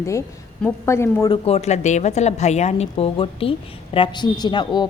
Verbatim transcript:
ముప్పది మూడు కోట్ల దేవతల భయాన్ని పోగొట్టి రక్షించిన ఓ